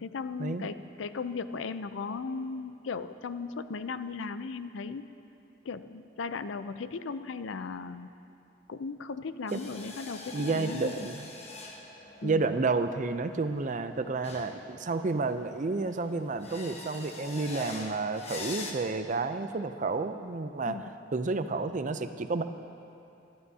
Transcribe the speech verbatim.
Thế xong đấy. cái cái công việc của em nó có kiểu trong suốt mấy năm đi làm ấy, em thấy kiểu giai đoạn đầu có thấy thích không hay là cũng không thích lắm rồi mới bắt đầu quyết định? Giai đoạn giai đoạn đầu thì nói chung là thật ra là sau khi mà nghỉ sau khi mà tốt nghiệp xong thì em đi làm uh, thử về cái xuất nhập khẩu, nhưng mà thường xuất nhập khẩu thì nó sẽ chỉ có